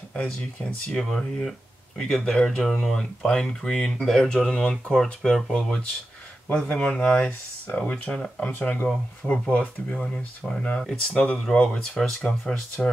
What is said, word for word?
As you can see over here, we get the Air Jordan one Pine Green, the Air Jordan one Court Purple, which both of them are nice. Uh, we're trying to, I'm trying to go for both, to be honest. Why not? It's not a draw, it's first come, first serve.